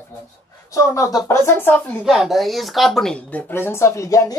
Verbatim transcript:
So now the presence of ligand is carbonyl. The presence of ligand